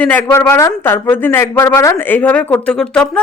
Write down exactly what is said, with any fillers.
দিন একবার বাড়ান, তারপর দিন একবার বাড়ান, এইভাবে করতে করতে আপনার